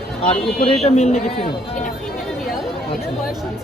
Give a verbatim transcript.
আর উপরে এটা মেল নাকি ফিমেল? এটা ফিমেল বিড়াল, এটা বয়স